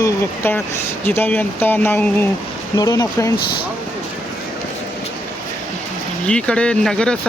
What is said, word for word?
ಹೋಗ್ತಾ ಇದ್ದಾವೆ ಅಂತ ನಾವು ನೋಡೋಣ ಫ್ರೆಂಡ್ಸ್. ಈ ಕಡೆ ನಗರ